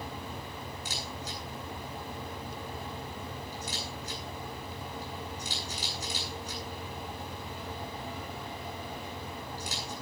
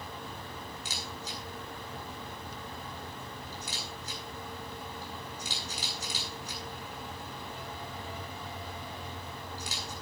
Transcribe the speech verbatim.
(no speech)